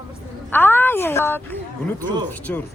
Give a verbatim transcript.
Ай, як. Bunu tut,